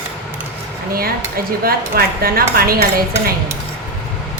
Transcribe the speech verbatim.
आणि यात अजिबात वाटताना पाणी घालायचं नाही.